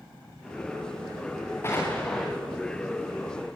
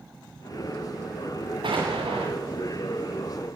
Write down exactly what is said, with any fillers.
(no speech)